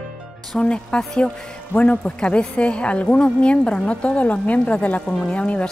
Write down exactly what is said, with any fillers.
Son espacios, bueno, pues que a veces algunos miembros, no todos los miembros de la comunidad universitaria,